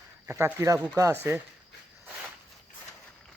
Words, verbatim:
একটা কিরা পোকা আছে।